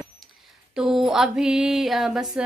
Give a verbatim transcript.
तो अभी बस